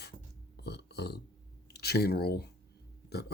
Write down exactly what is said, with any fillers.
a, a chain roll